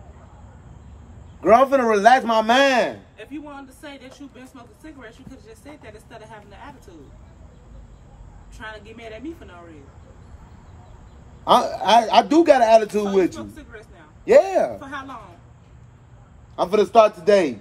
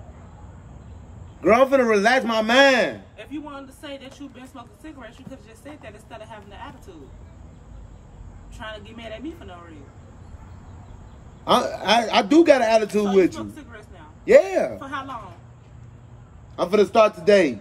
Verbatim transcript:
Girl, I'm finna relax my mind. If you wanted to say that you've been smoking cigarettes, you could have just said that instead of having the attitude. Trying to get mad at me for no reason. I I, I do got an attitude so with you. You smoke cigarettes now? Yeah. For how long? I'm finna start today.